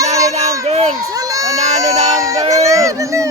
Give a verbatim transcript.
Panalo na ang girls! Panalo na ang girls!